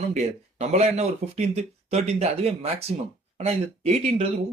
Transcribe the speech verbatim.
முடியாது. நம்மளாம் என்ன ஒரு பதினைந்து, பதிமூன்று அதுவே மேக்ஸிமம். ஆனா இந்த எட்டின்றது